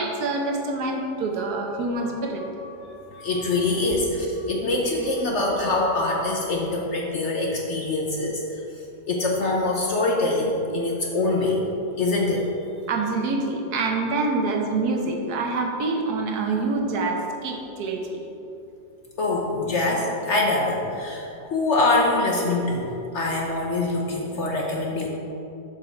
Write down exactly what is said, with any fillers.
It's a testament to the human spirit. It really is. It makes you think about how artists interpret their experiences. It's a form of storytelling in its own way, isn't it? Absolutely. And then there's music. I have been on a huge jazz kick lately. Oh, jazz? I dabble. Who are you listening to? I am always looking for recommendations.